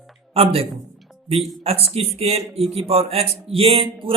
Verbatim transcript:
अब देखो भी एक्स की स्क्वायर ई की पावर एक्स, ये पूरा